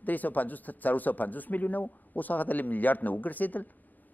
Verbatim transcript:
درې سوه پنځوس څلور سوه پنځوس میلیونه و، اوس هغه د میلیارډ نه وګرځېدل.